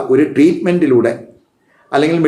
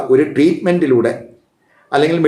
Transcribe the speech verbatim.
ഒരു ട്രീറ്റ്മെൻറ്റിലൂടെ അല്ലെങ്കിൽ